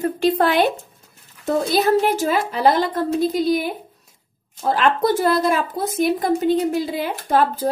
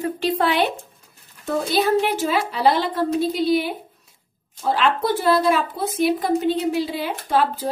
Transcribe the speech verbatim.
Fifty five. तो ये हमने जो है अलग अलग कंपनी के लिए है, और आपको जो है अगर आपको सेम कंपनी के मिल रहे हैं तो आप जो